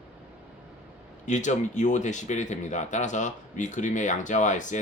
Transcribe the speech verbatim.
일 점 이오 데시벨이 됩니다. 따라서 위 그림의 양자와 에스엔